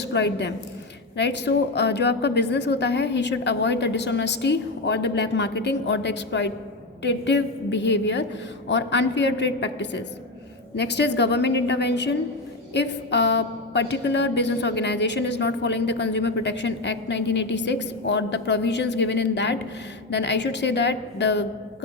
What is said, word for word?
exploit them, right? So uh, जो आपका business होता है, he should avoid the dishonesty or the black marketing or the exploitative behavior or unfair trade practices. Next is government intervention. If a particular business organization is not following the Consumer Protection Act nineteen eighty-six or the provisions given in that, then I should say that the